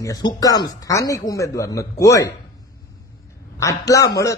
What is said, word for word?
શું કામ સ્થાનિક ઉમેદવાર નથી કોઈ? આટલા મળે